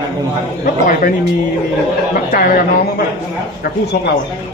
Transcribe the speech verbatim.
แล้วต่อยไปนี่มีมีนักใจอะไรกับน้องมั้งป่ะกับผู้ชกเรา